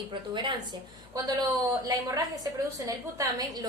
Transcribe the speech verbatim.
y protuberancia. Cuando lo, la hemorragia se produce en el putamen, lo